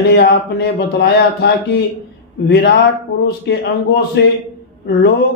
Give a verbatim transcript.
मैंने आपने बतलाया था कि विराट पुरुष के अंगों से लोग